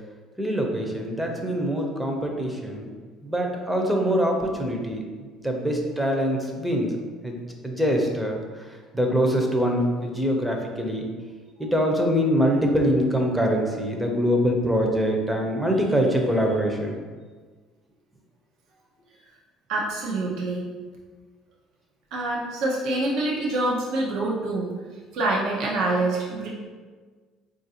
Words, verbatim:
Relocation, that's mean more competition, but also more opportunity. The best talents wins. It's just uh, the closest one geographically. It also means multiple income currency, the global project, and multicultural collaboration. sustainability jobs will grow too. Climate analyst,